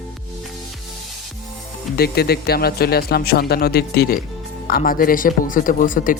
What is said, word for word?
দেখতে দেখতে আমরা চলে আসলাম সন্ধ্যা নদীর তীরে। আমাদের এসে পৌঁছতে পৌঁছতে